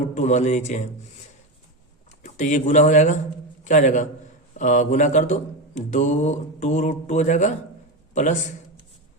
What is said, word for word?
to मान नीचे है, तो ये गुना हो जाएगा, क्या आ जाएगा, गुना कर दो, दो टू रूट टू हो जाएगा प्लस